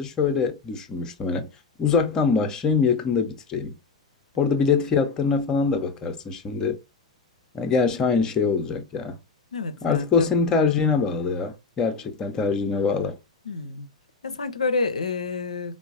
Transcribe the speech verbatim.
şöyle düşünmüştüm hani uzaktan başlayayım yakında bitireyim. Orada bilet fiyatlarına falan da bakarsın şimdi. Ya gerçi aynı şey olacak ya. Evet Artık o yani. senin tercihine bağlı ya. Gerçekten tercihine bağlı. Hmm. Ya sanki böyle